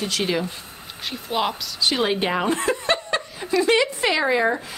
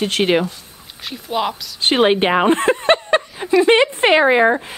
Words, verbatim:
did she do? She flops. She laid down. Mid-farrier.